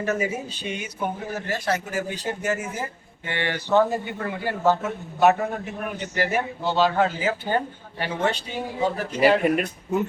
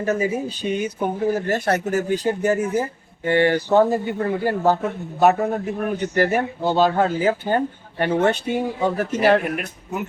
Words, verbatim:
lady, she is comfortable with the dress. I could appreciate there is a, a small neck deformity and button button deformity present over her left hand and wasting of the left handed.